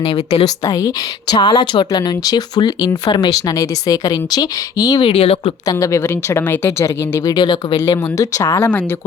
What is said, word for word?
అనేవి తెలుస్తాయి. చాలా చోట్ల నుంచి ఫుల్ ఇన్ఫర్మేషన్ అనేది సేకరించి ఈ వీడియోలో క్లుప్తంగా వివరించడం అయితే జరిగింది. వీడియోలోకి వెళ్లే ముందు చాలా మంది